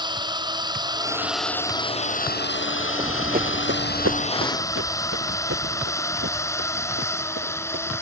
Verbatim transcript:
(no speech)